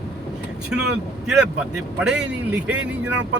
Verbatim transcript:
ਜਿਨ੍ਹਾਂ ਨੂੰ ਜਿਹੜੇ ਬੰਦੇ ਪੜ੍ਹੇ ਨਹੀਂ ਲਿਖੇ ਨਹੀਂ, ਜਿਨ੍ਹਾਂ ਨੂੰ